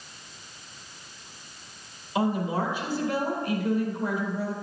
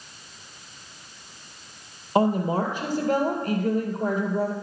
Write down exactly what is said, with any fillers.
On the march, Isabella? eagerly inquired her brother.